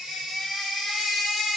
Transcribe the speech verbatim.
(no speech)